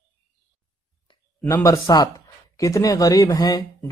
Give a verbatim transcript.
number सात, कितने गरीब हैं